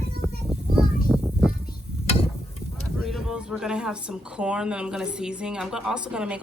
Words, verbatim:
Burritables, we're gonna have some corn that I'm gonna season. I'm also gonna make